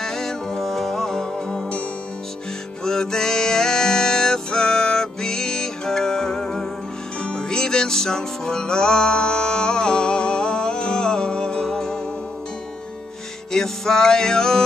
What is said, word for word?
walls, will they ever be heard or even sung for long? If I